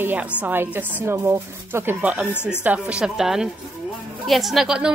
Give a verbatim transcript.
outside, just normal jogging bottoms and stuff, which I've done. Yes, and I got no